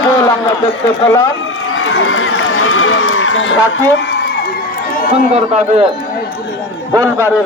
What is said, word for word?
আমরা দেখতে পেলাম সাকিব সুন্দরভাবে গোলবারের